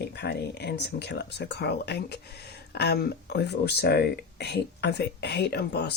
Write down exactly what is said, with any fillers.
Heat Party and some Calypso Coral ink. Um, we've also heat, I've heat embossed